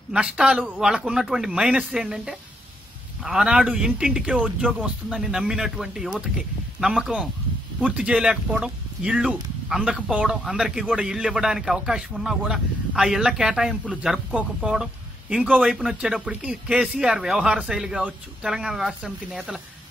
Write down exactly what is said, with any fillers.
నష్టాలు వాళ్ళకు ఉన్నటువంటి మైనస్ ఏంటంటే ఆనాడు ఇంటింటికే ఉద్యోగం వస్తుందని నమ్మినటువంటి యువతకి నమ్మకం పూర్తి చేయలేకపోవడం, ఇళ్ళు అందకపోవడం, అందరికీ కూడా ఇళ్ళు ఇవ్వడానికి అవకాశం ఉన్నా కూడా ఆ ఇళ్ల కేటాయింపులు జరుపుకోకపోవడం, ఇంకో వైపున వచ్చేటప్పటికి కేసీఆర్ వ్యవహార శైలి కావచ్చు, తెలంగాణ రాష్ట్ర సమితి నేతల